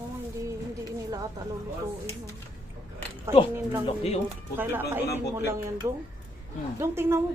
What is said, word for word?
Oh, hindi hindi nila ata lulutuin. Kainin lang yun. Kaila, kainin mo lang yan dong. Hmm. Dong, tingnan mo.